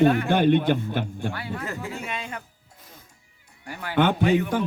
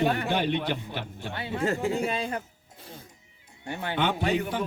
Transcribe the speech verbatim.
เอ่ยได้หรือยังยังยัง นี่ไงครับอาเพลงตั้ง